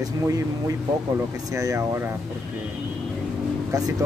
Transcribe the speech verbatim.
Es muy, muy poco lo que se hay ahora, porque casi todo